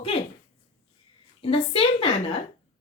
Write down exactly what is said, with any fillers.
Okay. In the same manner,